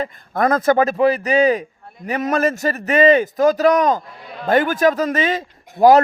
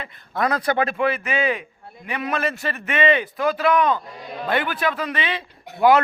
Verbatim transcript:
అణచబడిపోయిద్ది, నిమ్మలించడిద్ది. స్తోత్రం. బైబిల్ చెబుతుంది వాళ్ళు